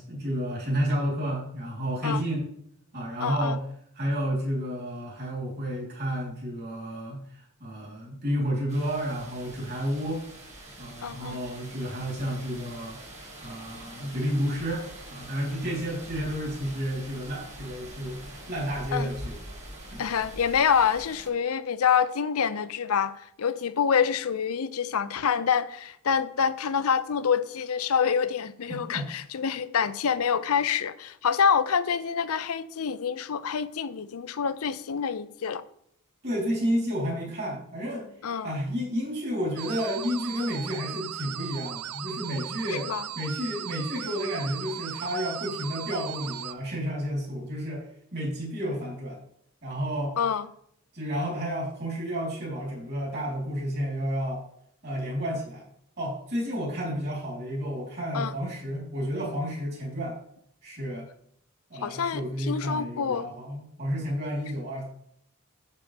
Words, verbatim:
这个神探夏洛克，然后黑镜啊，然后还有这个还有我会看这个呃冰与火之歌，然后纸牌屋，啊，然后这个还有像这个呃绝地毒师，当然这些这些都是其实这个烂这个是烂大街的剧。也没有啊，是属于比较经典的剧吧。有几部我也是属于一直想看，但但但看到它这么多季，就稍微有点没有看，就没胆怯，没有开始。好像我看最近那个黑镜已经出，黑镜已经出了最新的一季了。对，最新一季我还没看，反正，嗯，哎，英英剧我觉得英剧跟美剧还是挺不一样的，就是美剧，美剧美剧给我的感觉就是它要不停的调动你的肾上腺素，就是每集必有反转。然后，嗯，就然后他要同时又要确保整个大的故事线又要呃连贯起来。哦，最近我看的比较好的一个，我看黄石，嗯、我觉得黄石前传是，呃、好像听说过。黄石前传一九二。